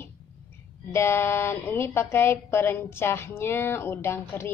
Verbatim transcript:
Dan Umi pakai perencahnya udang kering.